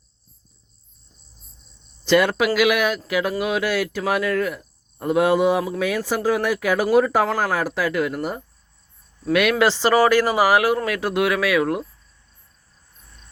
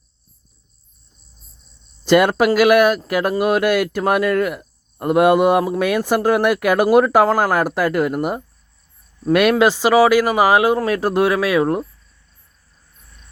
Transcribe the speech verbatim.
ചേർപ്പെങ്കിൽ കിടങ്ങൂർ ഏറ്റുമാനൂർ അതുപോലെ അത് നമുക്ക് മെയിൻ സെൻറ്റർ വരുന്നത് കിടങ്ങൂർ ടൗണാണ് അടുത്തായിട്ട് വരുന്നത്. മെയിൻ ബസ് റോഡിൽ നിന്ന് നാനൂറ് മീറ്റർ ദൂരമേ ഉള്ളൂ.